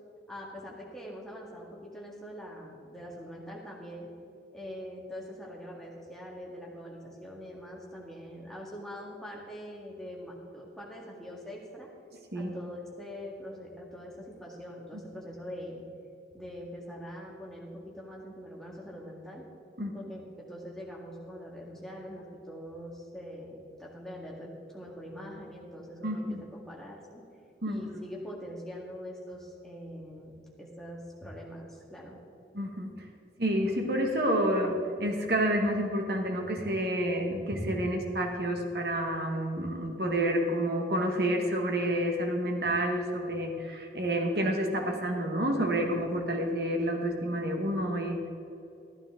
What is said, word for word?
a pesar de que hemos avanzado un poquito en esto de la, de la salud mental, también eh, todo este desarrollo de las redes sociales, de la globalización y demás, también ha sumado un par de, de, un par de desafíos extra sí. a, todo este proceso, a toda esta situación, todo este proceso de, de empezar a poner un poquito más en primer lugar nuestra salud mental, uh-huh. porque entonces llegamos con las redes sociales, las que todos eh, tratan de vender su mejor imagen y entonces uno uh-huh. empieza a compararse uh-huh. y sigue potenciando estos, eh, estos problemas, claro. Uh-huh. Sí, sí, por eso es cada vez más importante, ¿no? que, se, que se den espacios para um, poder como, conocer sobre salud mental, sobre eh, qué nos está pasando, ¿no? Sobre cómo fortalecer la autoestima de uno y